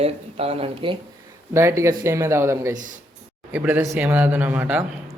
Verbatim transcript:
తాగడానికి డైరెక్ట్గా సేమే తాగుదాం గైస్. ఇప్పుడైతే సేమ తాగుతున్నమాట.